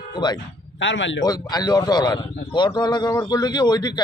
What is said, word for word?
ও ভাই কার মারলো? ওই আনলো অটোওয়ালা। অটোওয়ালা আমার করলো কি ওই দিক